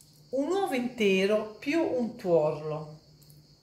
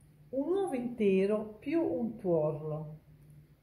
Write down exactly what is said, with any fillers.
un uovo intero più un tuorlo,